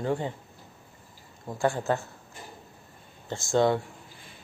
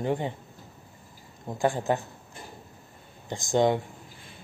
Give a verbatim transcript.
nước ha, công tắc là tắt, đặt sơ.